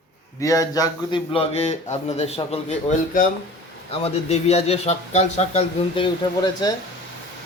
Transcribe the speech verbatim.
Deer Jagriti ব্লগে আপনাদের সকলকে ওয়েলকাম। আমাদের দেবী আজকে সকাল সকাল ঘুম থেকে উঠে পড়েছে,